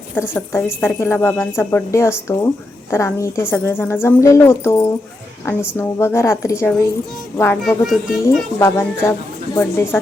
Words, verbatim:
तर सत्तावीस तारखेला बाबांचा बर्थडे असतो, तर आम्ही इथे सगळेजण जमलेलो होतो आणि स्नो बघा रात्रीच्या वेळी वाट बघत होती बाबांचा बर्थडेचा